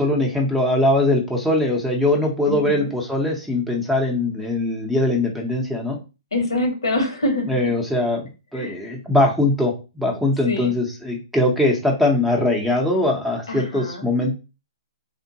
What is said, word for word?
solo un ejemplo, hablabas del pozole, o sea, yo no puedo ver el Ujú. pozole sin pensar en el día de la independencia, ¿no? Exacto. Eh, o sea, eh, va junto, va junto, Sí. entonces, eh, creo que está tan arraigado a a ciertos Ajá. momen